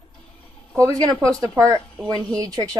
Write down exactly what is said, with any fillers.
Colby's gonna post the part when he trick shot.